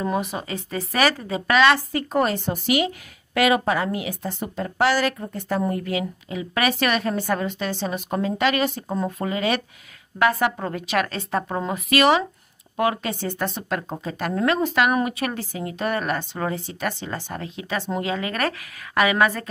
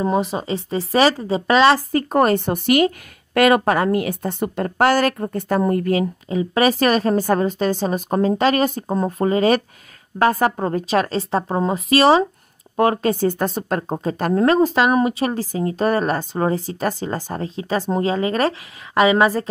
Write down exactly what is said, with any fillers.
hermoso este set de plástico, eso sí, pero para mí está súper padre, creo que está muy bien el precio. Déjenme saber ustedes en los comentarios si como Fulleret vas a aprovechar esta promoción, porque sí está súper coqueta. A mí me gustaron mucho el diseñito de las florecitas y las abejitas, muy alegre, además de que